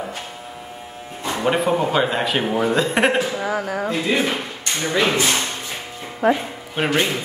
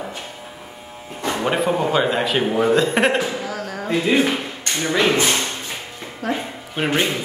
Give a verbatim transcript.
What if football players actually wore this? I don't know. They do. When it rains. What? When it rains.